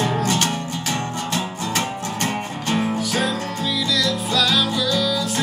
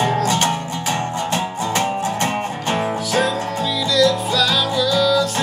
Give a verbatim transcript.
(no speech)